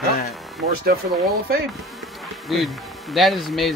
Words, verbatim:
All right. More stuff for the Wall of Fame. Dude, that is amazing.